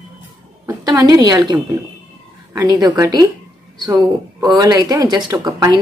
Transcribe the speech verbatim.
మొత్తం అన్ని real కెంపులు. And ఇది ఒకటి. సో పర్ల్ అయితే జస్ట్ ఒక పైన